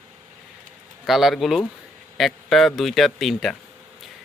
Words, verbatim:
কালারগুলো একটা দুইটা তিনটা